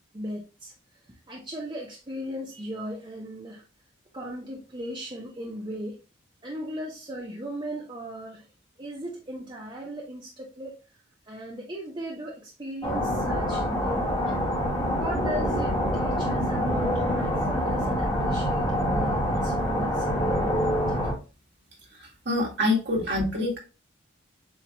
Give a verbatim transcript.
Bets actually experience joy and contemplation in way unless so human, or is it entirely instinctive? And if they do experience such meaning, what does it teach us about mindfulness and appreciating life in small, simple moments? Uh, I could agree